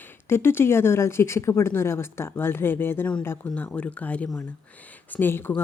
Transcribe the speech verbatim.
തെറ്റു ചെയ്യാതെ ഒരാൾ ശിക്ഷിക്കപ്പെടുന്ന ഒരവസ്ഥ വളരെ വേദന ഉണ്ടാക്കുന്ന ഒരു കാര്യമാണ്. സ്നേഹിക്കുക